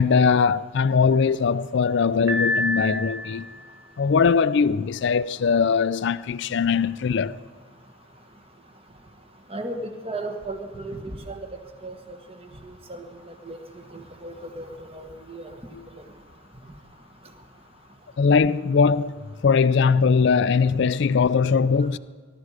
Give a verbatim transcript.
and uh, I'm always up for a well-written biography. Uh, what about you? Besides uh, science fiction and thriller? I'm a big fan of contemporary fiction that explores social issues, something that makes me think about the world around you and people in Like what, for example, uh, any specific authors or books?